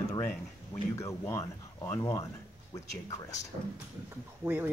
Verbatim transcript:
in the ring when you go one on one with Jake Crist. Completely